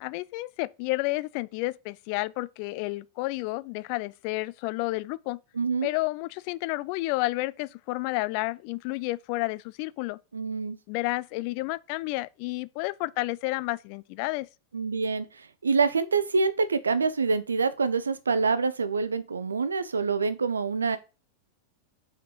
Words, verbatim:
A veces se pierde ese sentido especial porque el código deja de ser solo del grupo, Ujú. pero muchos sienten orgullo al ver que su forma de hablar influye fuera de su círculo. Mm, Verás, el idioma cambia y puede fortalecer ambas identidades. bien. ¿Y la gente siente que cambia su identidad cuando esas palabras se vuelven comunes o lo ven como una